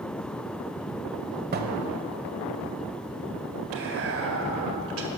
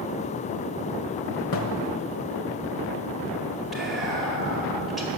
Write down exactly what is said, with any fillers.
Der Typ.